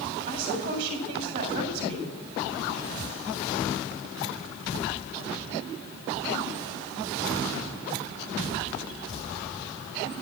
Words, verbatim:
I suppose she thinks that hurts me.